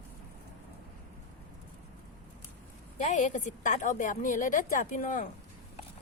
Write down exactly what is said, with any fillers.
ยายเอ๋ก็สิตัดเอาแบบนี้เลยเด้อจ้าพี่น้อง